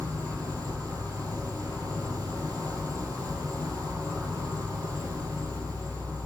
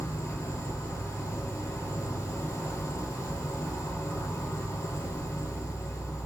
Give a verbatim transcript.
(no speech)